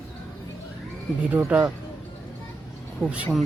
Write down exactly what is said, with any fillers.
ভিডিওটা খুব সুন্দর।